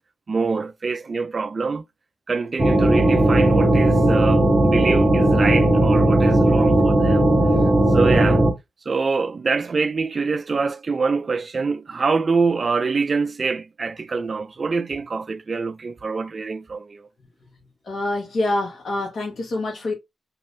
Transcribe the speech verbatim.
more, face new problem, continue to redefine what is uh, believe is right or what is wrong for them. So yeah, so that's made me curious to ask you one question: how do uh, religions shape ethical norms? What do you think of it? We are looking forward to hearing from you. Uh, yeah, uh, thank you so much for